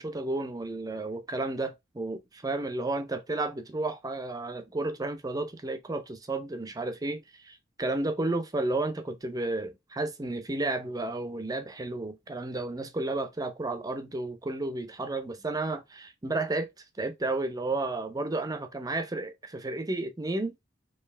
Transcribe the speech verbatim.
شوطة جون وال... والكلام ده، وفاهم اللي هو انت بتلعب بتروح على الكورة تروح انفرادات وتلاقي الكورة بتتصد مش عارف ايه الكلام ده كله. فاللي هو انت كنت ب- حاسس ان في لعب بقى واللعب حلو والكلام ده، والناس كلها بقى بتلعب كورة على الارض وكله بيتحرك. بس انا امبارح تعبت تعبت قوي، اللي هو برضو انا كان معايا فرق في فرقتي اتنين